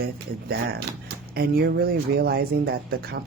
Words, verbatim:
with them. And you're really realizing that the competition